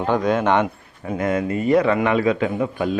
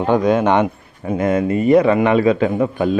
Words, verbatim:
சொல்கிறது நான் நீயே ரெண்டு நாளுக்கு டைம் தான் பல்லு